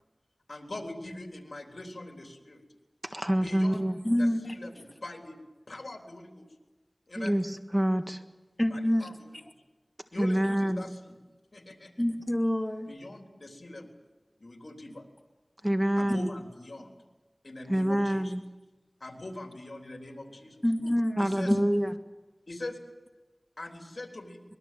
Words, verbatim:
And God will give you a migration in the spirit beyond the sea level by the power of the Holy Ghost. Amen. Yes, God. By the power of the Holy Ghost. The Holy Ghost is that sea. Beyond the sea level, you will go deeper. Amen. Above and beyond in the name Amen. of Jesus. Above and beyond in the name of Jesus. Mm-hmm. Hallelujah. He says, he says, and he said to me,